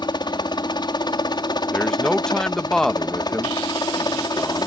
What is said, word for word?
"There's no time to bother with him," he went on.